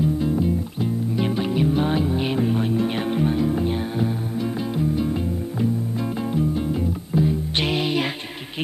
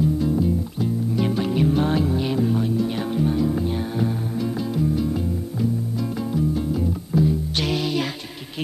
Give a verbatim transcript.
(no speech)